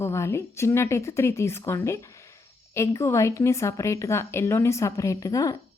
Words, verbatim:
తీసుకోవాలి. చిన్నటైతే త్రీ తీసుకోండి. ఎగ్ వైట్ని సపరేట్గా, ఎల్లోని సపరేట్గా